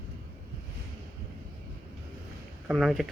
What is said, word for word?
กำลังจะ